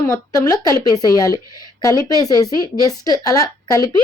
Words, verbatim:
మొత్తంలో కలిపేసేయాలి. కలిపేసేసి జస్ట్ అలా కలిపి